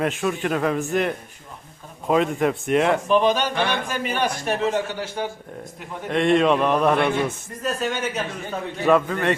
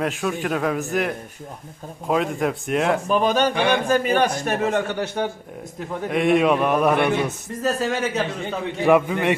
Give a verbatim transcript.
Meşhur künefemizi koydu tepsiye. Babadan kalan bize miras işte böyle arkadaşlar. İstifade edelim. Eyvallah, Allah razı olsun. Biz de severek yapıyoruz tabii ki. Rabbim